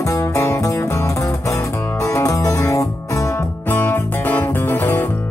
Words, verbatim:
(no speech)